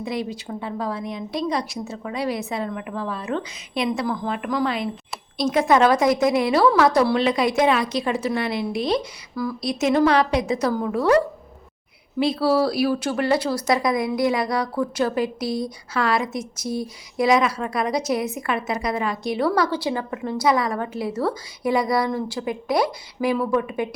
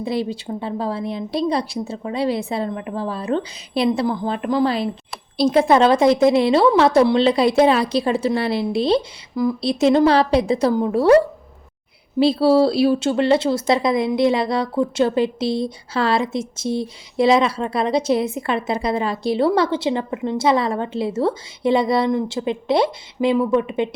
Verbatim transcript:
అక్షింతలు వేయించుకుంటాను భవాని అంటే ఇంకా అక్షింతలు కూడా వేశారనమాట మా వారు. ఎంత మొహమాటమో మా ఆయనకి. ఇంకా తర్వాత అయితే నేను మా తమ్ముళ్ళకైతే రాఖీ కడుతున్నానండి. ఇతను మా పెద్ద తమ్ముడు. మీకు యూట్యూబ్లో చూస్తారు కదండి, ఇలాగా కూర్చోపెట్టి హారతి ఇచ్చి ఇలా రకరకాలుగా చేసి కడతారు కదా రాఖీలు. మాకు చిన్నప్పటి నుంచి అలా అలవాట్లేదు. ఇలాగా నుంచోపెట్టే మేము బొట్టు పెట్టి